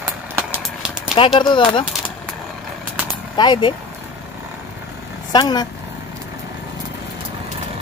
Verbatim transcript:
काय करतो दादा? काय ते सांग ना.